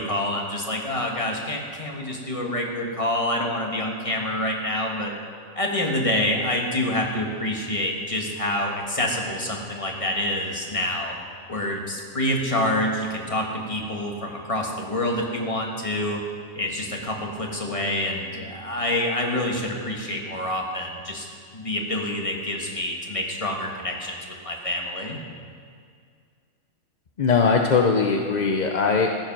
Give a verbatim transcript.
call. I'm just like, oh gosh, can't can't we just do a regular call? I don't want to be on camera right now, but at the end of the day, I do have to appreciate just how accessible something like that is now, where it's free of charge. You can talk to people from across the world if you want to. It's just a couple clicks away, and I, I really should appreciate more often just the ability that gives me to make stronger connections with my family. No, I totally agree. I